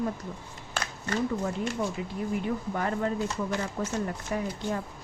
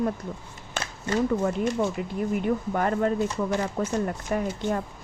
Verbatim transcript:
मतलब don't worry about it. ये video बार बार देखो। अगर आपको ऐसा लगता है कि आप